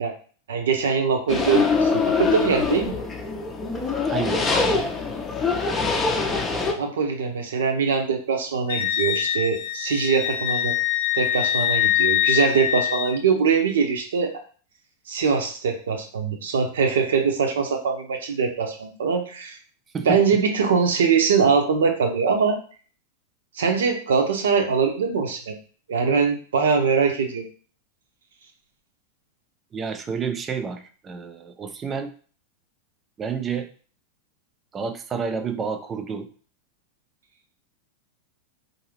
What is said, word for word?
Yani geçen yıl o pozisyonu kırdık ya değil mi? Aynen. Napoli'de mesela Milan deplasmanına gidiyor. İşte Sicilya takımının deplasmanına gidiyor. Güzel deplasmanına gidiyor. Buraya bir geliyor işte Sivas deplasmanı. Sonra T F F'de saçma sapan bir maçın deplasmanı falan. Bence bir tık onun seviyesinin altında kalıyor ama sence Galatasaray alabilir mi Osimhen'i? Yani ben bayağı merak ediyorum. Ya şöyle bir şey var. Ee, Osimhen bence Galatasaray'la bir bağ kurdu.